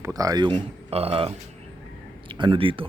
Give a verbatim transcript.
po tayong uh, ano dito